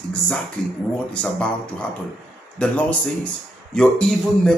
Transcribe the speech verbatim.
exactly what is about to happen. The Lord says, your evil name